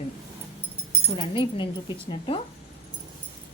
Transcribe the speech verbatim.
చూడండి ఇప్పుడు నేను చూపించినట్టు